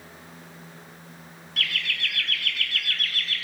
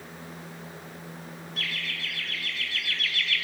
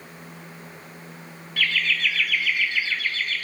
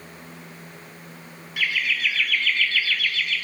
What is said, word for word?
(no speech)